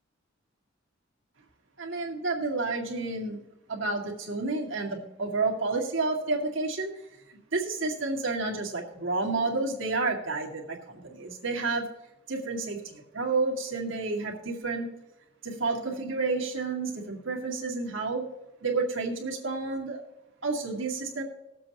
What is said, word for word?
I mean, that'd be large in about the tuning and the overall policy of the application. These assistants are not just like raw models, they are guided by companies. They have different safety approach and they have different default configurations, different preferences in how they were trained to respond. Also, the assistant